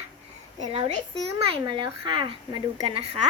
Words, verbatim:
แต่เราได้ซื้อใหม่มาแล้วค่ะมาดูกันนะคะ